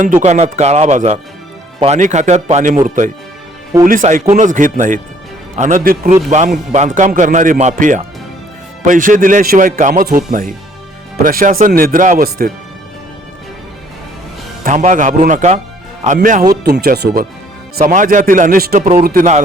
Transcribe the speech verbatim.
दुकानात काळा बाजार, पाणी खात्यात पाणी मुरतंय, पोलीस ऐकूनच घेत नाहीत, अनधिकृत बांध बांधकाम करणारी माफिया, पैसे दिल्याशिवाय कामच होत नाही, प्रशासन निद्रा अवस्थेत. थांबा, घाबरू नका, आम्ही आहोत तुमच्यासोबत. समाजातील अनिष्ट प्रवृत्तींना